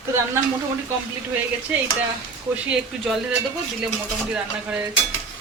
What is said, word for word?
তো রান্না মোটামুটি কমপ্লিট হয়ে গেছে। এটা কষিয়ে একটু জল ঢেলে দেবো, দিলে মোটামুটি রান্নাঘরের